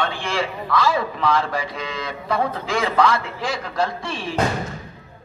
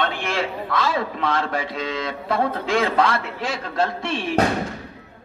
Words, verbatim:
और ये आओ कुमार बैठे बहुत देर बाद एक गलती